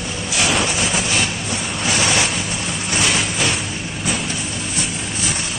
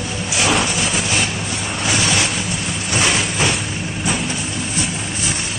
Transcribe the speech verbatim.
(no speech)